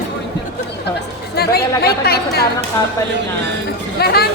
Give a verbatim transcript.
Na may, may time na.